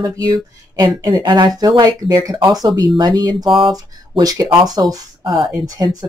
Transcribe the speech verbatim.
of you, and, and, and I feel like there could also be money involved, which could also uh, intensify